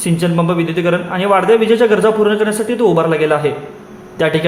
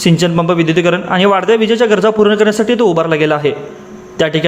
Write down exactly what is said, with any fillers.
सिंचन पंप विद्युतीकरण आणि वाढत्या विजेच्या गरजा पूर्ण करण्यासाठी तो उभारला गेला आहे. त्या ठिकाणी